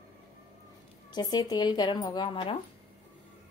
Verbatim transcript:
जैसे तेल गरम होगा हमारा